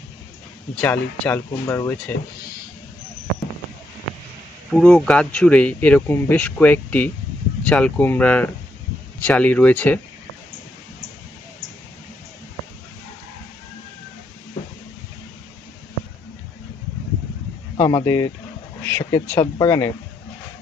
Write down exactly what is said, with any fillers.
জালি চাল কুমড়া রয়েছে। পুরো গাছ জুড়েই এরকম বেশ কয়েকটি চাল কুমড়ার জালি রয়েছে। আমাদের শখের ছাদ বাগানের